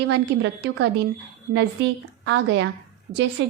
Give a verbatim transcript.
Ivan की मृत्यु का दिन नज़दीक आ गया। जैसे